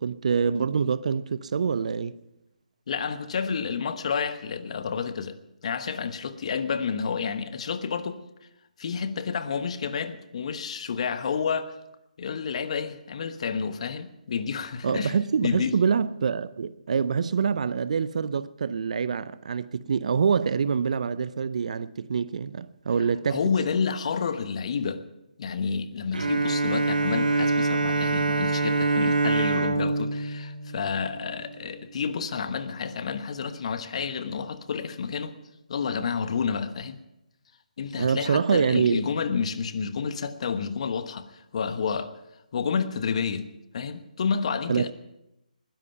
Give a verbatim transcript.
كنت برضو متوقع ان انتوا تكسبوا ولا ايه؟ لا انا كنت شايف الماتش رايح لضربات الجزاء. يعني انا شايف انشيلوتي اجبد من هو. يعني انشيلوتي برضو في حته كده، هو مش جبان ومش شجاع. هو يقول للعيبه ايه اعملوا اللي تعملوه، فاهم؟ بيديه. اه بحسه بحسه بيديه. بيلعب. ايوه بحسه بيلعب على الاداء الفردي اكتر اللعيبه عن التكنيك، او هو تقريبا بيلعب على الاداء الفردي عن التكنيك يعني، او هو ده التاكتكس. اللي حرر اللعيبه. يعني لما تيجي تبص دلوقتي انا عمال بحاسب مثلا مع الاهلي، معلش جبتك من الحل الاوروبي على طول. ف تيجي تبص على عماد النحاس. عماد النحاس دلوقتي ما عملش حاجه غير ان هو حط كل لعيب في مكانه. يلا يا جماعه ورونا بقى، فاهم؟ انت انا هتلاقي حتى بصراحه يعني الجمل مش مش مش جمل ثابته ومش جمل واضحه. هو هو هو جمل تدريبيه، فاهم؟ طول ما انتوا قاعدين انا كده.